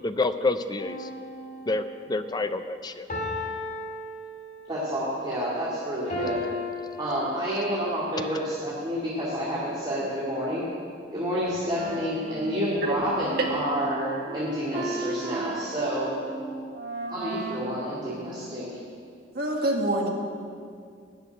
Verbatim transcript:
The Gulf Coast V As, they're they're tight on that shit. That's all. Yeah, that's really good. Um, I am going to hop over to Stephanie because I haven't said good morning. Good morning, Stephanie. And you and Robin are empty nesters now. So how do you feel on empty nesting? Well, good morning.